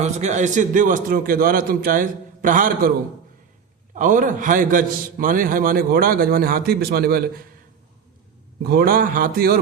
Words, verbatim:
हो सके ऐसे देव अस्त्रों के द्वारा तुम चाहे प्रहार करो। और है गज माने है माने घोड़ा, गज माने हाथी, विष माने बैल। घोड़ा, हाथी और